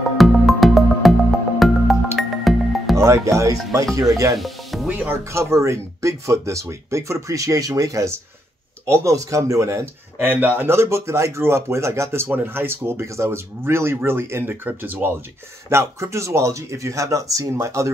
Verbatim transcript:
Alright guys, Mike here again. We are covering Bigfoot this week. Bigfoot Appreciation Week has almost come to an end. And uh, another book that I grew up with, I got this one in high school because I was really, really into cryptozoology. Now, cryptozoology, if you have not seen my other